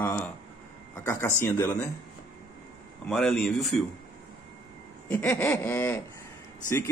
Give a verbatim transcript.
a, a carcassinha dela, né? Amarelinha, viu, filho? Se